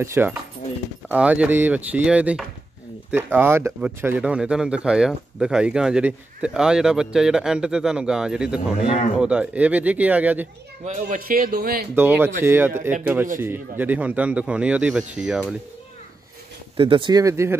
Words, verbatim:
अच्छा आ जी बच्छी है ये ते आ बच्चा जो हमने तुहानू दिखाया दिखाई गां जी ते आ जिहड़ा बच्चा जिहड़ा एंड ते तुहानू गां जिहड़ी दिखाउणी है ओहदा ए वीर जी की आ गया जी बच्चे दोवें दो बच्चे आ ते एक बच्ची जिहड़ी हुण तुहानू दिखाउणी ओहदी बच्ची आ वाली ते दस्सिए वीर जी फिर